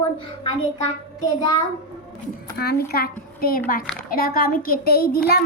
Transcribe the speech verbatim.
আগে কাটতে দাও, আমি কাটতে এটাকে আমি কেটেই দিলাম।